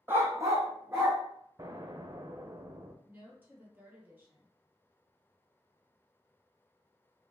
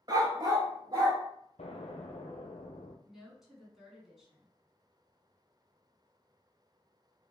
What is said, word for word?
Note to the third edition.